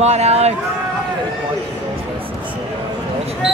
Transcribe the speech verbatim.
Come on, Alex.